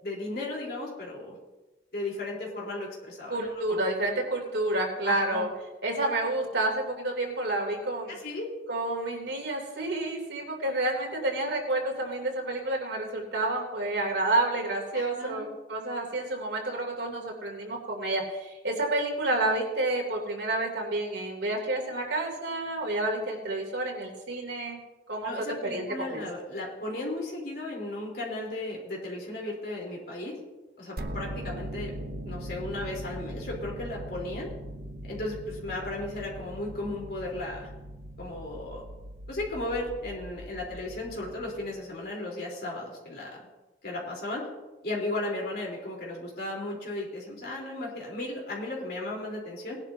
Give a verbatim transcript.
de dinero, digamos, pero de diferente forma lo expresaba, ¿no? Cultura, Como diferentes culturas, claro. ajá. Esa me gusta, hace poquito tiempo la vi ¿Ah, con sí? con mis niñas, sí, sí, porque realmente tenía recuerdos también de esa película que me resultaban, pues, agradables, graciosos, Ajá. cosas así. En su momento creo que todos nos sorprendimos con ella. ¿Esa película la viste por primera vez también en V H S en la casa o ya la viste en el televisor, en el cine? ¿Cómo No, fue tu esa experiencia película con eso? la la ponían muy seguido en un canal de de televisión abierta en mi país, o sea, prácticamente, no sé, una vez al mes, yo creo que la ponían. Entonces, pues, ma para mí sí era como muy común poderla como, pues sí, como ver en en la televisión, sobre todo los fines de semana, en los días sábados que la que la pasaban. Y a mí, igual a mi hermana y a mí como que nos gustaba mucho y decíamos: "Ah, no, imagina". A mí a mí lo que me llamaba más la atención